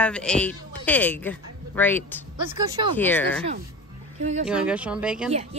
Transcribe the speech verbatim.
have a pig right Let's go show him. here. Let's go show him. Can we go you show him? You want to go show him bacon? Yeah. yeah.